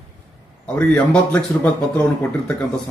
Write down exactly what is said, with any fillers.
ಅವರಿಗೆ ಎಂಬತ್ತು ಲಕ್ಷ ರೂಪಾಯಿ ಪತ್ರವನ್ನು ಕೊಟ್ಟಿರ್ತಕ್ಕಂಥ